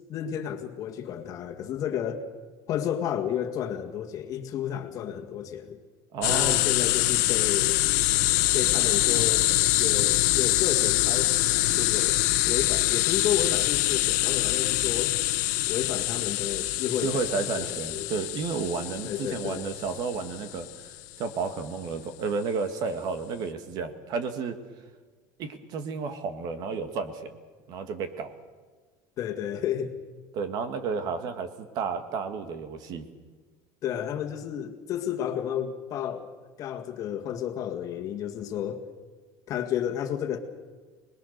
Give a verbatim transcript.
任天堂是不会去管它的。可是这个幻兽帕鲁因为赚了很多钱，一出场赚了很多钱，哦，然后现在就是被被他们就有有涉嫌开这个违反，也不是说违反著作权，他们好像是说违反他们的智慧智慧财产权。对，因为我玩的之前玩的小时候玩的那个叫宝可梦的，呃不那个赛尔号的那个也是这样，他就是一就是因为红了，然后有赚钱，然后就被告。对对对，然后那个好像还是大大陆的游戏。对啊，他们就是这次宝可梦报告这个幻兽炮的原因，就是说他觉得他说这个